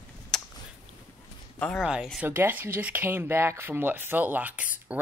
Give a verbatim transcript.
Alright, so guess who just came back from what felt like